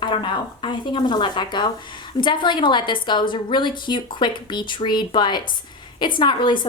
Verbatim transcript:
I don't know. I think I'm gonna let that go. I'm definitely gonna let this go. It was a really cute, quick beach read, but it's not really something